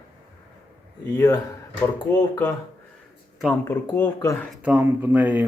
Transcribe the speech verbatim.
Є парковка, там парковка, там в неї